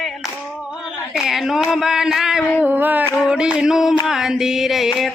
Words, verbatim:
નો બનાવ્યું વરુડીનું મંદિર.